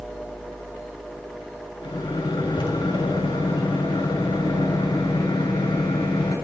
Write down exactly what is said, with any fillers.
(no speech)